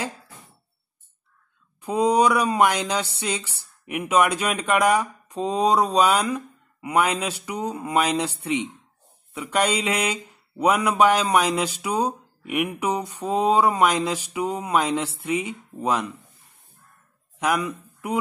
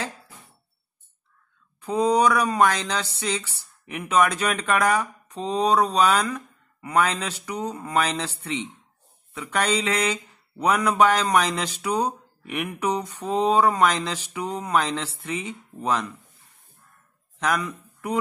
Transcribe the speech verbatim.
four minus six into adjoint काढा four one minus two minus three तर काय येईल हे one by minus two into four minus two minus three one ह्या